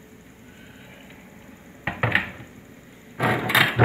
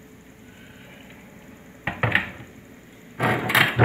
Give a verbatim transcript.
(no speech)